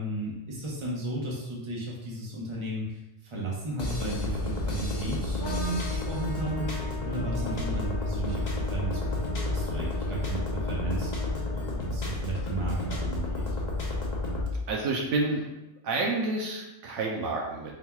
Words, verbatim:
Ähm, ist das dann so, dass du dich auf dieses Unternehmen verlassen hast, weil sie von Qualität gesprochen haben? Oder war es einfach eine persönliche Präferenz? Hast du eigentlich gar keine Präferenz, was du vielleicht der Marke angeht? Also ich bin eigentlich kein Markenmensch.